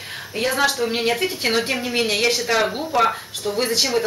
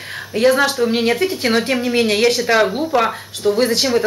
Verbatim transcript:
Я знаю, что вы мне не ответите, но тем не менее, я считаю глупо, что вы зачем вы это